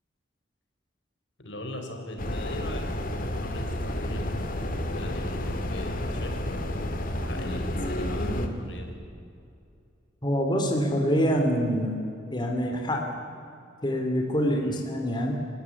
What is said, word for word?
اللي اقول لك يا صاحبي، انت ايه رايك في حريه التعبير في البلاد الاوروبيه؟ انت شايفها حق الانسان يبقى عنده الحريه دي؟ هو بص، الحرية من يعني حق لكل إنسان يعني.